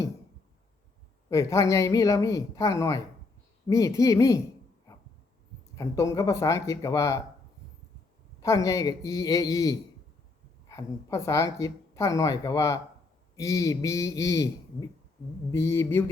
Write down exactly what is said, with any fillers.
เอ้ยทางใหญ่มีแล้วมีทางน้อยมีที่มีครับคันตรงกับภาษาอังกฤษก็ว่าทางใหญ่ก็ E A E คันภาษาอังกฤษทางน้อยก็ว่า E B E B